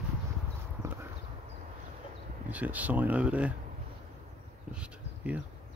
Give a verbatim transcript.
You see that sign over there? Just here.